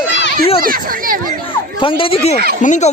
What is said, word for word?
फंगडे दी थी मम्मी को